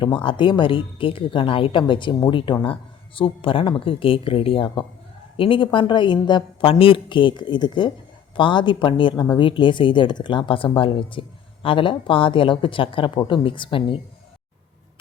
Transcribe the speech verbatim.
அதே மாதிரி கேக்குக்கான ஐட்டம் வச்சு மூடிட்டோன்னா சூப்பராக நமக்கு கேக் ரெடி ஆகும். இன்றைக்கி பண்ணுற இந்த பன்னீர் கேக், இதுக்கு பாதி பன்னீர் நம்ம வீட்டிலேயே செய்து எடுத்துக்கலாம் பசும்பால் வச்சு. அதில் பாதி அளவுக்கு சர்க்கரை போட்டு மிக்ஸ் பண்ணி